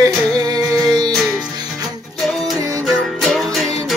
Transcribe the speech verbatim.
I'm floating, I'm floating.